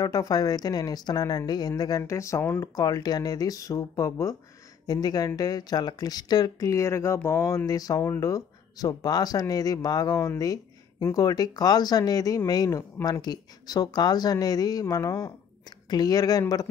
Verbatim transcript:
Out of five అయితే నేను ఇస్తున్నానండి. ఎందుకంటే సౌండ్ క్వాలిటీ అనేది సూపర్బ్. ఎందుకంటే చాలా క్లిస్టర్ క్లియర్గా బాగుంది సౌండ్. సో బాస్ అనేది బాగా ఉంది. ఇంకోటి కాల్స్ అనేది మెయిన్ మనకి. సో కాల్స్ అనేది మనం క్లియర్గా వినబడుతుంది.